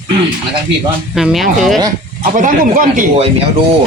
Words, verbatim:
มาทางพี่ก่อนแมวถือเอาไปทางผมก่อนตีโวยแมวดู